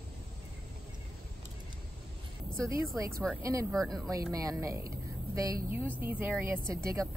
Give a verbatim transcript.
So these lakes were inadvertently man-made. They used these areas to dig up